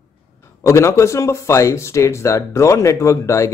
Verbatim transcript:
Okay, now question number five states that draw network diagram